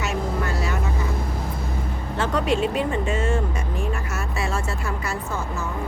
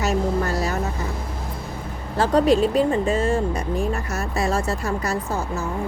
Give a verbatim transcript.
ใครมุมมันแล้วนะคะแล้วก็บิดริบบิ้นเหมือนเดิมแบบนี้นะคะแต่เราจะทำการสอดน้อง